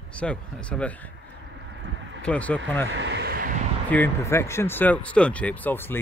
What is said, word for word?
So let's have a close up on a few imperfections. So stone chips, obviously